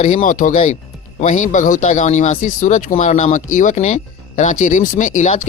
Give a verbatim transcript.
ही मौत हो गई। वहीं बघौता गांव निवासी सूरज कुमार नामक युवक ने रांची रिम्स में इलाज